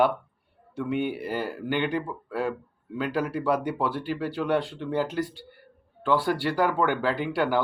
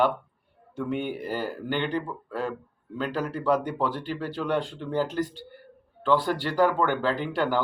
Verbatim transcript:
তুমি negative mentality বাদ দিয়ে পজিটিভে চলে আসো, তুমি অ্যাটলিস্ট টসে জেতার পরে ব্যাটিংটা নাও।